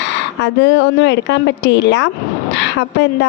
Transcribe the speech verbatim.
അത് ഒന്നും എടുക്കാൻ പറ്റിയില്ല. അപ്പോൾ എന്താ